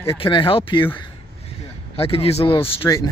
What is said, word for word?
Can I help you? Yeah. I could no, use a little straighten.